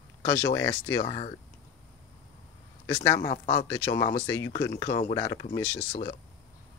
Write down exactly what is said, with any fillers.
because your ass still hurt. It's not my fault that your mama said you couldn't come without a permission slip.